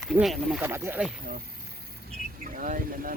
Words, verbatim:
Tingnan naman kamati alay. Oh. Ay, lanan.